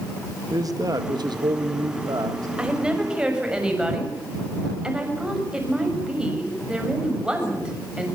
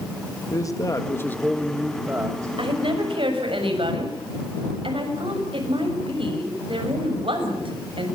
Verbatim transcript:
Who's that? Which is holding you fast? I have never cared for anybody, and I thought it might be there really wasn't